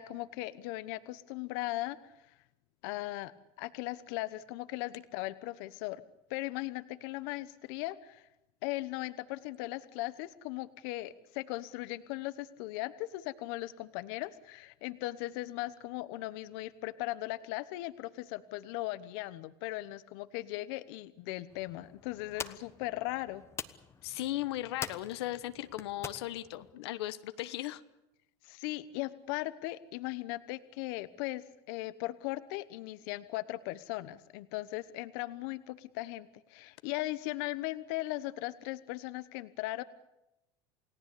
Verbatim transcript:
como que yo venía acostumbrada a, a que las clases como que las dictaba el profesor, pero imagínate que en la maestría el noventa por ciento de las clases como que se construyen con los estudiantes, o sea, como los compañeros, entonces es más como uno mismo ir preparando la clase y el profesor pues lo va guiando, pero él no es como que llegue y dé el tema, entonces es súper raro. Sí, muy raro. Uno se debe sentir como solito, algo desprotegido. Sí, y aparte, imagínate que pues eh, por corte inician cuatro personas, entonces entra muy poquita gente. Y adicionalmente las otras tres personas que entraron